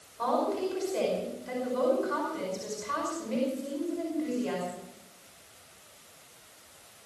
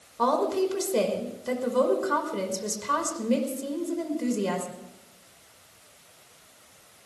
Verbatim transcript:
All the papers say that the vote of confidence was passed amid scenes of enthusiasm.